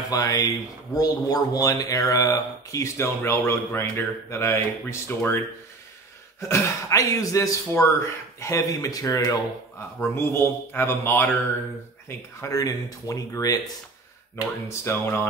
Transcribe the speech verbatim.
my World War One era Keystone Railroad grinder that I restored. I use this for heavy material uh, removal. I have a modern, I think, one hundred twenty grit Norton stone on